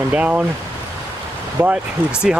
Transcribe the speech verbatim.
down, but you can see how